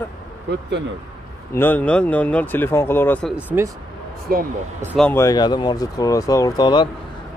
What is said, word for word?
to'rtta nol. nol nol nol nol telefon qilaverasizlar. Ismingiz? Islomboy. Islomboyga murojaat qilaverasizlar o'rtoqlar.